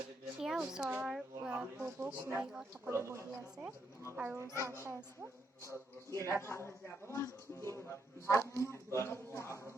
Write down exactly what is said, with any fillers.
সেয়া ওচৰৰ ববৌ খুৰীহঁত সকলো বহি আছে আৰু চাহ খাই আছে।